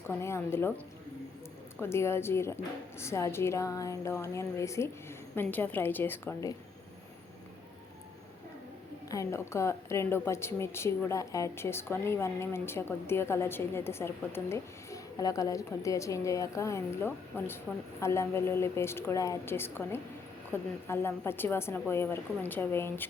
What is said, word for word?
కొని అందులో కొద్దిగా జీరా సాజీరా అండ్ ఆనియన్ వేసి మంచిగా ఫ్రై చేసుకోండి. అండ్ ఒక రెండు పచ్చిమిర్చి కూడా యాడ్ చేసుకొని ఇవన్నీ మంచిగా కొద్దిగా కలర్ చేంజ్ అయితే సరిపోతుంది. అలా కలర్ కొద్దిగా చేంజ్ అయ్యాక ఇందులో వన్ స్పూన్ అల్లం వెల్లుల్లి పేస్ట్ కూడా యాడ్ చేసుకొని కొద్ది అల్లం పచ్చివాసన పోయే వరకు మంచిగా వేయించు